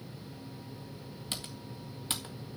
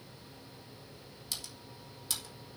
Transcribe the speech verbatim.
(no speech)